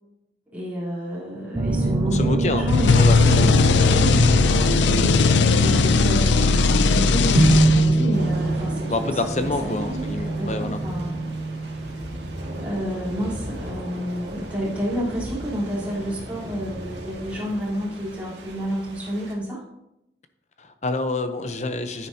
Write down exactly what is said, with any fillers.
Et heu et se Pour se moquer un peu, voilà, c'est ça. Mais heu, enfin, c'est Bah, un peu trop c'est «d'harcèlement» quoi, entre guillemets. Ouais, voilà. Heu, mince, heu, tu as tu as eu l'impression que dans ta salle de sport, heu, il y a des gens vraiment qui étaient un peu mal intentionnés comme ça? Alors, heu, bon, j'ai j'ai